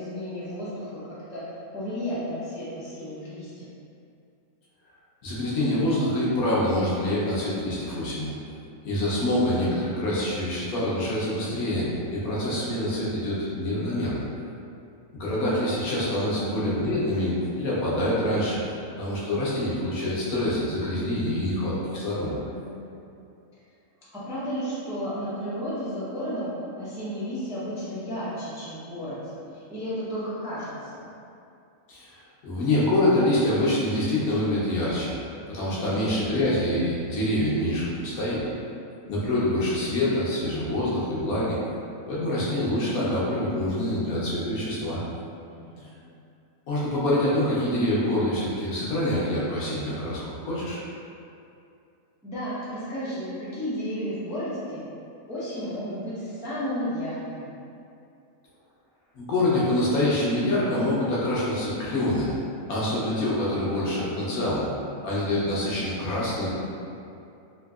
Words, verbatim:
изменение воздуха как-то повлияет на цвет осенних листьев? Загрязнение воздуха и правда может влиять на цвет листьев осенью. Из-за смога некоторые красящие вещества разрушаются быстрее, и процесс смены цвета идет неравномерно. В городах листья часто становятся более бледными или опадают раньше, потому что растения получают стресс от загрязнения и нехватки кислорода. А правда ли, что на природе за городом осенние листья обычно ярче, чем в городе? Или это только кажется? Вне города листья обычно действительно выглядят ярче, потому что там меньше грязи и деревьев меньше стоит. На природе больше света, свежего воздуха и влаги, поэтому растения лучше накапливают нужные для цвета вещества. Можно поговорить о том, какие деревья в городе все-таки сохраняют яркую осеннюю краску. Хочешь? Да, расскажи, какие деревья в городе осенью могут быть самыми яркими? В городе по-настоящему ярко могут окрашиваться клены, а особенно те, у которых больше потенциала. Они дают насыщенно красный